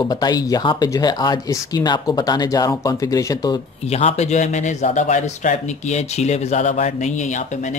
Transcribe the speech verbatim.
तो बताइए यहाँ पे जो है आज इसकी मैं आपको बताने जा रहा हूँ कॉन्फ़िगरेशन। तो यहाँ पे जो है मैंने ज़्यादा वायर स्ट्राइप नहीं किए हैं, छीले हुए ज़्यादा वायर नहीं है। यहाँ पे मैंने